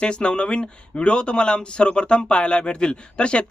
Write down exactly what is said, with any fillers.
तेच नवनवीन व्हिडिओ तुम्हाला आमचे सर्वप्रथम पाहायला भेटतील. तर